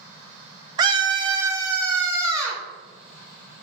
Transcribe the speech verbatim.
(no speech)